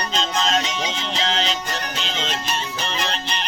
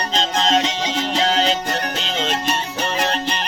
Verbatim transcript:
Namari, I put the